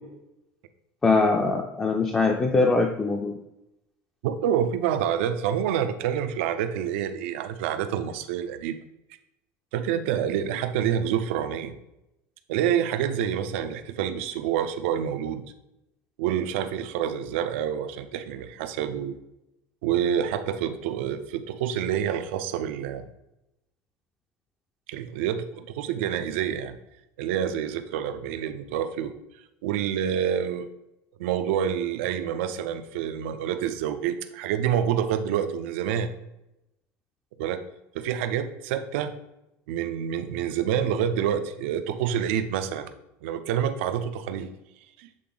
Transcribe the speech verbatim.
فانا مش عارف انت ايه رايك في الموضوع ده. برضه هو في بعض عادات، عموما انا بتكلم في العادات اللي هي الايه، عارف، العادات المصريه القديمه. فاكر انت اللي حتى ليها جذور فرعونيه، اللي هي حاجات زي مثلا الاحتفال بالسبوع، سبوع المولود، والمش عارف ايه الخرز الزرقاء وعشان تحمي من الحسد و... وحتى في الط- في الطقوس اللي هي الخاصه بال هي الطقوس الجنائزيه يعني، اللي هي زي ذكرى الأربعين للمتوفي، والموضوع القايمه مثلا في المنقولات الزوجيه. الحاجات دي موجوده لغايه دلوقتي ومن زمان، خد بالك. ففي حاجات ثابته من من من زمان لغايه دلوقتي. طقوس العيد مثلا، انا بكلمك في عادات وتقاليد.